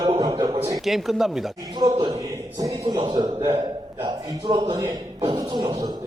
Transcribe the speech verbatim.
게임 끝납니다. 귀 뚫었더니 생리통이 없어졌는데, 야, 귀 뚫었더니 편두통이 없어졌대.